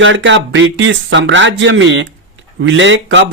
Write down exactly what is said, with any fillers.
छत्तीसगढ़ का ब्रिटिश साम्राज्य में विलय कब